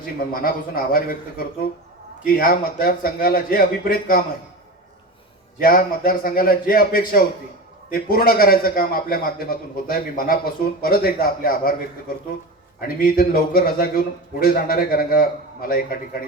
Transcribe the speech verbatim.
मनापासून आभार व्यक्त करतो की ह्या मतदारसंघाला जे अभिप्रेत काम आहे, ज्या मतदारसंघाला जे अपेक्षा होती ते पूर्ण करायचं काम आपल्या माध्यमातून होत आहे. मी मनापासून परत एकदा आपले आभार व्यक्त करतो आणि मी इथे लवकर रजा घेऊन पुढे जाणार आहे, कारण का मला एका ठिकाणी